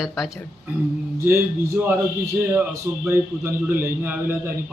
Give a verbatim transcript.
પાછળ જે બીજો આરોપી છે અશોકભાઈ પોતાની જોડે લઈને આવેલા હતા એની